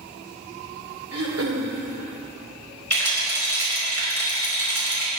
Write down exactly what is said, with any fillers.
(no speech)